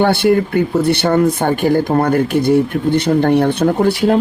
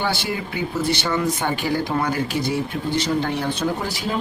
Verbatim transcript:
ক্লাসের প্রিপোজিশন সার্কেলে তোমাদেরকে যেই প্রিপোজিশনটা নিয়ে আলোচনা করেছিলাম